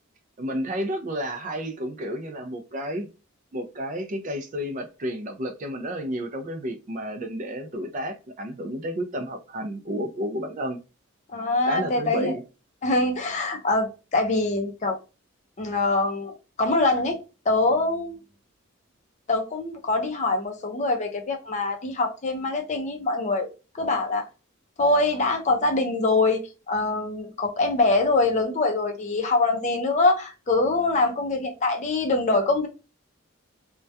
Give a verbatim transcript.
Mình thấy rất là hay, cũng, kiểu như là, một cái một cái cái case study mà truyền động lực cho mình rất là nhiều trong cái việc mà đừng để tuổi tác ảnh hưởng tới quyết tâm học hành của của của bản thân. Khá À, là thế thú đấy vị. ờ, tại vì, kiểu, ờ, có một lần ấy, tớ tớ cũng có đi hỏi một số người về cái việc mà đi học thêm marketing ấy, mọi người cứ bảo là "Thôi đã có gia đình rồi, ờ, có em bé rồi, lớn tuổi rồi thì học làm gì nữa, cứ làm công việc hiện tại đi, đừng đổi công